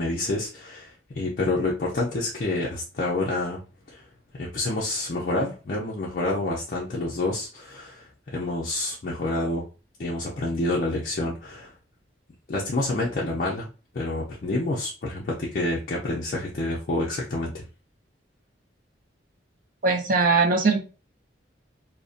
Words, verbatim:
me dices. Y, pero lo importante es que hasta ahora eh, pues hemos mejorado, hemos mejorado bastante los dos, hemos mejorado y hemos aprendido la lección, lastimosamente a la mala, pero aprendimos. Por ejemplo, a ti, ¿qué, qué aprendizaje te dejó exactamente? Pues a no ser